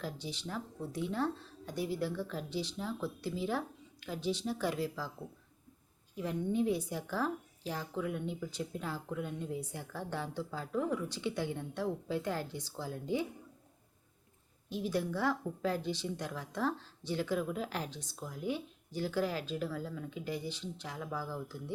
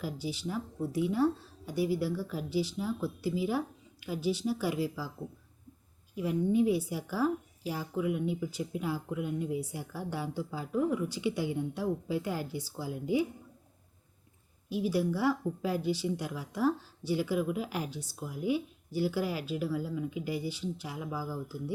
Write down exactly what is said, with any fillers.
Cut చేసిన పుదీనా, అదేవిధంగా కట్ చేసిన కొత్తిమీర, కట్ చేసిన కరివేపాకు ఇవన్నీ వేశాక ఈ ఆకుకూరలన్నీ ఇప్పుడు చెప్పిన ఆకుకూరలన్నీ వేశాక దాంతోపాటు రుచికి తగినంత ఉప్పు అయితే యాడ్ చేసుకోవాలండి. ఈ విధంగా ఉప్పు యాడ్ చేసిన తర్వాత జీలకర్ర కూడా యాడ్ చేసుకోవాలి. జీలకర్ర యాడ్ చేయడం వల్ల మనకి డైజెషన్ చాలా బాగా అవుతుంది.